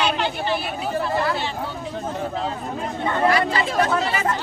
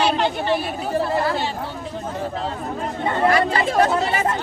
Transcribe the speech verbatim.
आजचा दिवस